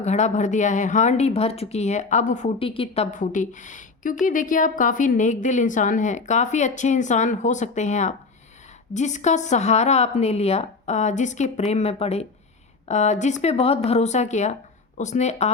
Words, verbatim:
घड़ा भर दिया है, हांडी भर चुकी है, अब फूटी की तब फूटी। क्योंकि देखिए आप काफ़ी नेक दिल इंसान हैं, काफ़ी अच्छे इंसान हो सकते हैं आप, जिसका सहारा आपने लिया, जिसके प्रेम में पड़े, जिस पे बहुत भरोसा किया, उसने